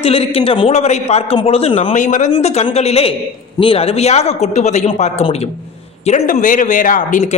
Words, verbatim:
இருக்கின்ற மூலவரை பார்க்கும் பொழுது நம்மை மறந்து கண்களிலே நீர் அருவியாக கொட்டுவதையும் பார்க்க முடியும். இரண்டும் வேறு வேறா அப்படின்னு